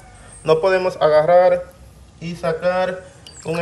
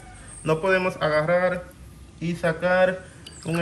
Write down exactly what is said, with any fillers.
no podemos agarrar y sacar un